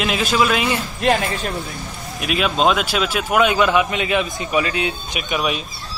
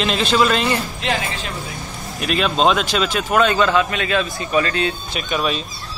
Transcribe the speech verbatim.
ये नेगोशिएबल रहेंगे? जी हाँ, नेगोशिएबल रहेंगे। ये देखिए आप बहुत अच्छे बच्चे, थोड़ा एक बार हाथ में लेके आप इसकी क्वालिटी चेक करवाइए।